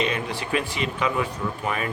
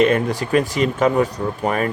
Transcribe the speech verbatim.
and the sequence in converts for point